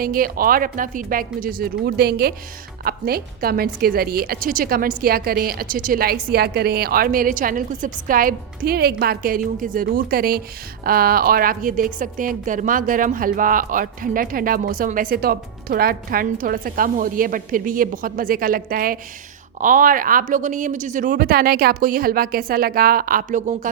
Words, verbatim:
देंगे और अपना फीडबैक मुझे ज़रूर देंगे अपने कमेंट्स के ज़रिए। अच्छे अच्छे कमेंट्स किया करें, अच्छे अच्छे लाइक्स किया करें और मेरे चैनल को सब्सक्राइब फिर एक बार कह रही हूँ कि ज़रूर करें। आ, और आप ये देख सकते हैं गर्मा गर्म हलवा और ठंडा ठंडा मौसम। वैसे तो अब थोड़ा ठंड थोड़ा सा कम हो रही है बट फिर भी ये बहुत मज़े का लगता है। और आप लोगों ने ये मुझे ज़रूर बताना है कि आपको ये हलवा कैसा लगा, आप लोगों का